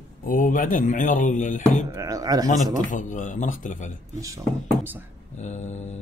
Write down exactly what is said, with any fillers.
وبعدين معيار الحليب على ما نتفق ما نختلف عليه ان شاء الله صح. أه